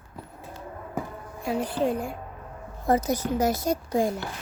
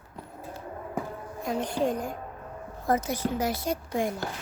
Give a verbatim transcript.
Yani şöyle ortasını dersek böyle.